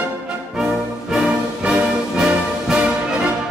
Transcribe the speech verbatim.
(no speech)